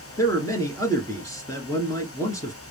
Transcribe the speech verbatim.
There are many other beasts that one might once have